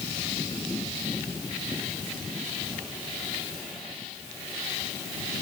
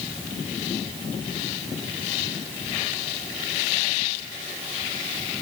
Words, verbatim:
(no speech)